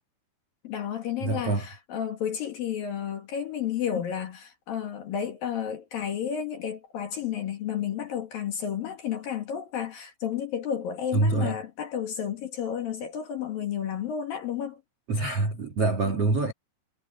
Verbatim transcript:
Đó, thế nên Dạ là, vâng. ờ, với chị thì, ờ, cái mình hiểu là, ờ, đấy, ờ, cái những cái quá trình này này mà mình bắt đầu càng sớm á thì nó càng tốt. Và giống như cái tuổi của em Đúng á rồi ạ. mà bắt đầu sớm thì trời ơi nó sẽ tốt hơn mọi người nhiều lắm luôn á, đúng không? Dạ, dạ vâng, đúng rồi.